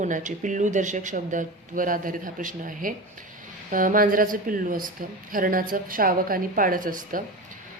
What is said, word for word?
कोणाचे पिल्लू दर्शक शब्दावर आधारित हा प्रश्न आहे. मांजराचं पिल्लू असतं, हरणाचं शावक आणि पाडच असतं,